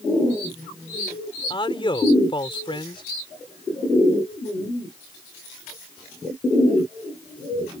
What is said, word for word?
Audio, false friends.